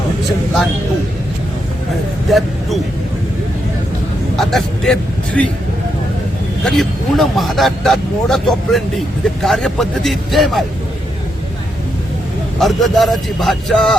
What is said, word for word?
হচ্ছে plan two, step to. आता step three. कारण ही पूर्ण महाराष्ट्रात मोडस ऑपरेंडी म्हणजे कार्यपद्धती सेम आहे. अर्जदाराची भाषा,